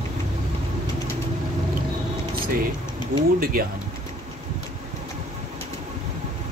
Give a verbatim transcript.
से गूढ़ ज्ञान।